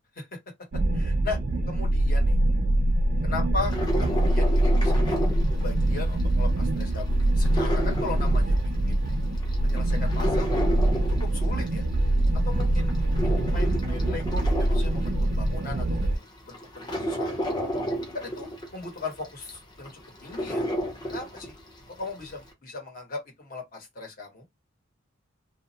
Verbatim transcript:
Nah, kemudian nih, kenapa kemudian ini bisa menjadi bagian untuk melepas stres kamu nih? Secara kan kalau namanya bikin menyelesaikan masalah cukup sulit ya? Atau mungkin main main Lego gitu ya, maksudnya membentuk bangunan atau bentuk bentuk sesuatu, kan itu membutuhkan fokus yang cukup tinggi ya. Kenapa sih? Kok kamu bisa bisa menganggap itu melepas stres kamu?